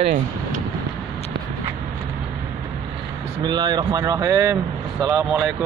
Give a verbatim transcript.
Ini Bismillahirrahmanirrahim. Assalamualaikum